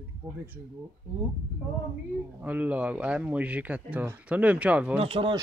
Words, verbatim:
الله، ام موجی کتا تو نیم چه آفر